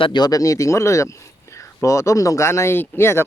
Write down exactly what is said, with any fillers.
ตัดยอดแบบนี้ทิ้งหมดเลยครับเพราะต้มต้องการในเนี่ยครับ